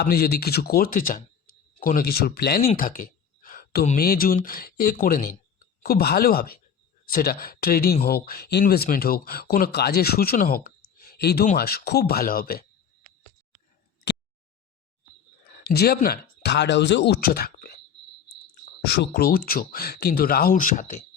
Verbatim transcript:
আপনি যদি কিছু করতে চান, কোনো কিছুর প্ল্যানিং থাকে, তো মে জুন এ করে নিন খুব ভালোভাবে। সেটা ট্রেডিং হোক, ইনভেস্টমেন্ট হোক, কোনো কাজের সূচনা হোক, এই দু মাস খুব ভালো হবে। যে আপনার থার্ড হাউসে উচ্চ থাকবে, শুক্র উচ্চ কিন্তু রাহুর সাথে।